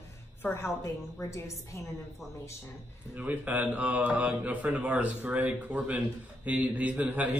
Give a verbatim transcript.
for helping reduce pain and inflammation. Yeah, we've had uh, a friend of ours, Greg Corbin. He he's been. He